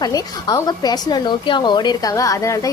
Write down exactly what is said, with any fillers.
பண்ணி அவங்க பேஷனை நோக்கி அவங்க ஓடி இருக்காங்க. அதனால தான்